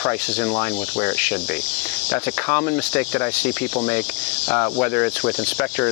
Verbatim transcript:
prices in line with where it should be. That's a common mistake that I see people make, uh, whether it's with inspectors